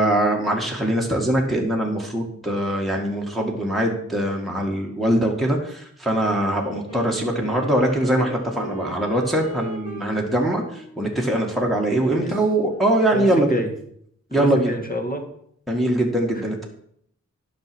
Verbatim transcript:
آه، معلش خليني استأذنك، لأن أنا المفروض آه، يعني مرتبط بميعاد آه، مع الوالدة وكده. فأنا هبقى مضطر أسيبك النهاردة، ولكن زي ما احنا اتفقنا بقى على الواتساب هن... هنتجمع ونتفق هنتفرج على إيه وإمتى و... آه يعني خلاص يلا بينا. الجاي. يلا الخميس الجاي بينا. ان شاء الله. جميل جدا جدا.